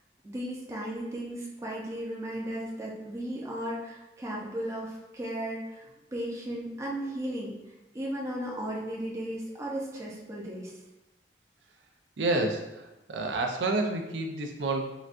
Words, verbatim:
These tiny things quietly remind us that we are capable of care, patience, and healing, even on ordinary days or stressful days. Yes, uh, as long as we keep the small